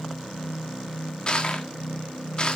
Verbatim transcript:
(no speech)